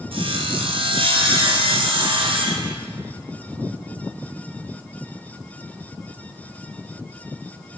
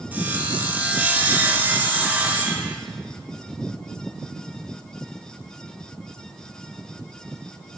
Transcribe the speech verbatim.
(no speech)